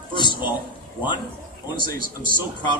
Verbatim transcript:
First of all, one, I want to say I'm so proud